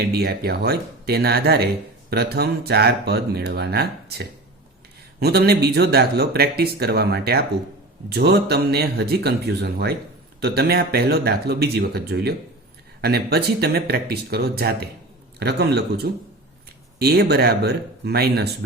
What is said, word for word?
D આપ્યા હોય તેના આધારે પ્રથમ ચાર પદ મેળવવાના છે. હું તમને બીજો દાખલો પ્રેક્ટિસ કરવા માટે આપું. જો તમને હજી કન્ફ્યુઝન હોય તો તમે આ પહેલો દાખલો બીજી વખત જોઈ લો અને પછી તમે પ્રેક્ટિસ કરો જાતે. રકમ લખું છું. એ બરાબર માઇનસ